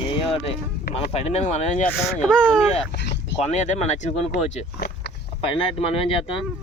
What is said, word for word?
మన పడిన మనం ఏం చేస్తాం, కొన్న అయితే మనం నచ్చిన కొనుక్కోవచ్చు. పడినట్టు మనం ఏం చేస్తాం,